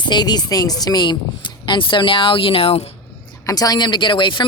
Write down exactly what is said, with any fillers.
say these things to me. And so now, you know, I'm telling them to get away from me.